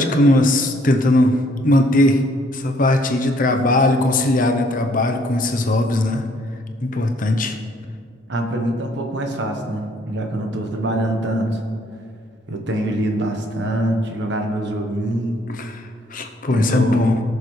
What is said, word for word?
Nós tentando manter essa parte de trabalho, conciliar, né, trabalho com esses hobbies, né? Importante. Ah, para mim tá um pouco mais fácil, né? Já que eu não tô trabalhando tanto. Eu tenho lido bastante, jogado meus joguinhos. Pô, isso é bom.